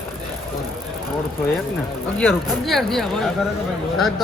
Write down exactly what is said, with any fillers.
સોળસો એક ને અગિયાર રૂપિયા અગિયાર થયા ભાઈ.